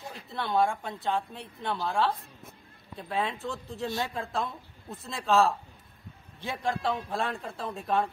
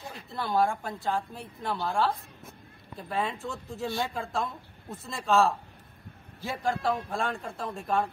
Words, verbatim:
तो इतना मारा, पंचायत में इतना मारा कि बहन चोद तुझे मैं करता हूँ। उसने कहा ये करता हूँ, फलान करता हूँ, ढिकान